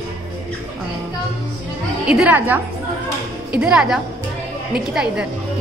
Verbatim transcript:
इधर आजा, इधर आजा निकिता, इधर।